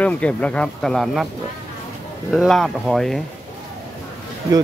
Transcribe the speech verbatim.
เริ่มเก็บแล้วครับตลาดนัดลาดหอย